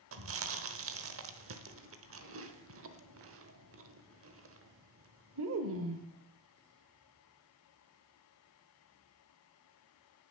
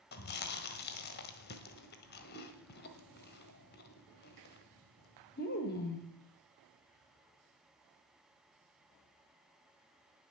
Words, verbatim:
Hmm.